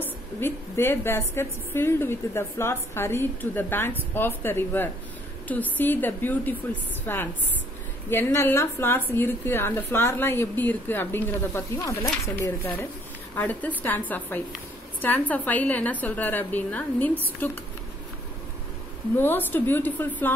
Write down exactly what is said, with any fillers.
with their baskets filled with the flowers hurried to the banks of the river to see the beautiful swans. என்னெல்லாம் flowers இருக்கு, அந்த flowerலாம் எப்படி இருக்கு அப்படிங்கறத பத்தியும் அதல சொல்லி இருக்காரு. அடுத்து stanza five. stanza five ல என்ன சொல்றாரு அப்படினா, nymphs took most beautiful flowers